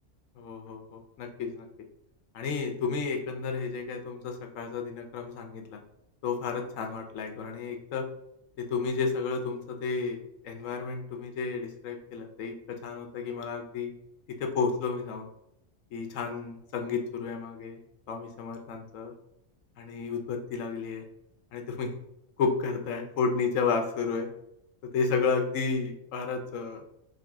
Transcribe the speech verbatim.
हो, हो, हो. नक्कीच, नक्कीच. आणि तुम्ही एकंदर हे जे काही तुमचा सकाळचा दिनक्रम सांगितला, तो फारच छान वाटला ऐकून आणि एक तर ते तुम्ही जे सगळं तुमचं ते एन्व्हायर्नमेंट तुम्ही जे डिस्क्राईब केलं, ते इतकं छान होतं, की मला अगदी तिथे पोहोचलो मी जाऊन, की छान संगीत सुरू आहे मागे, स्वामी समर्थांचं आणि उदबत्ती लागली आहे आणि तुम्ही कुक करताय, फोडणीचा वास सुरू आहे. तर ते सगळं अगदी फारच अ